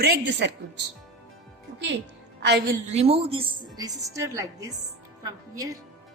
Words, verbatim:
break the circuit. Okay, I will remove this resistor like this from here.